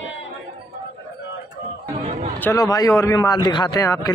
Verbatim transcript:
चलो भाई और भी माल दिखाते हैं आपके